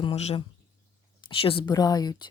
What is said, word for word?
може, що збирають